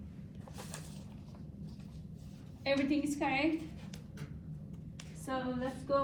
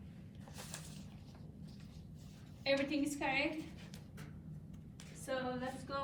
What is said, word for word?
Everything is correct. So let's go